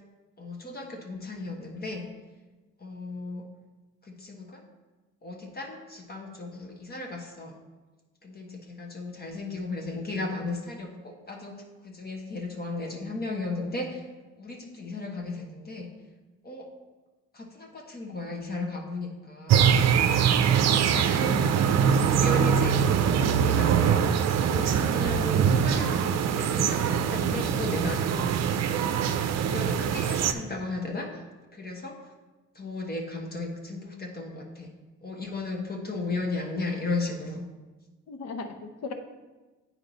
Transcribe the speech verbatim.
어, 초등학교 동창이었는데 어, 그 친구가 어디 다른 지방 쪽으로 이사를 갔어. 근데 이제 걔가 좀 잘생기고 그래서 인기가 많은 스타일이었고 나도 그, 그 중에서 걔를 좋아하는 애 중에 한 명이었는데 우리 집도 이사를 가게 됐는데 어 같은 아파트인 거야. 이사를 가보니까 그래서 더 내 감정이 증폭됐던 것 같아. 어, 이거는 보통 우연이 아니야. 이런 식으로.